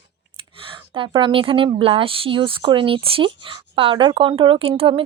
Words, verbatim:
তারপর আমি এখানে ব্লাশ ইউজ করে নিচ্ছি। পাউডার কন্ট্যুরও কিন্তু আমি